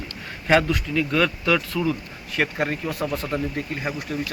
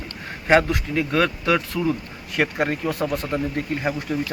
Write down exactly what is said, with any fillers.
ह्या दृष्टीने गट तट सोडून शेतकऱ्यांनी किंवा सभासदांनी देखील ह्या गोष्टी विचार